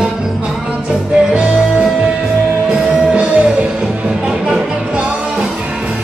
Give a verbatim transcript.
(no speech)